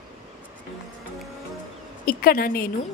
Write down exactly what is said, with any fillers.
ఇక్కడ నేను